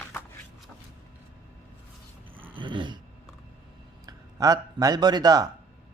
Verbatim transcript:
아, 말벌이다.